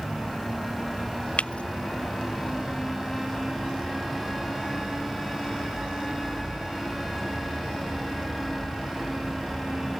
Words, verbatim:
(no speech)